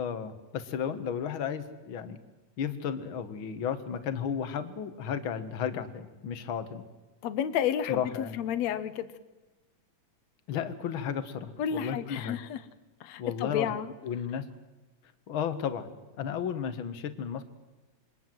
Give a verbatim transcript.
آه، بس لو لو الواحد عايز يعني يفضل أو يقعد في مكان هو حابه، هارجع ل هارجع تاني، مش هاقعد هنا، طب أنت إيه اللي بصراحة حبيته في يعني. رومانيا أوي كده؟ لأ، كل حاجة بصراحة، كل والله حاجة. كل حاجة، والله العظيم الطبيعة. والناس آه طبعًا، أنا أول ما ش مشيت من مصر